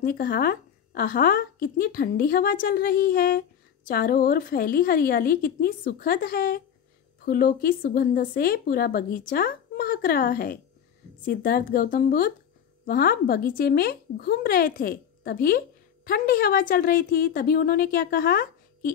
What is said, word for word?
ने कहा, आहा कितनी ठंडी हवा चल रही है, चारों ओर फैली हरियाली कितनी सुखद है, फूलों की सुगंध से पूरा बगीचा महक रहा है। सिद्धार्थ गौतम बुद्ध वहाँ बगीचे में घूम रहे थे, तभी ठंडी हवा चल रही थी। तभी उन्होंने क्या कहा कि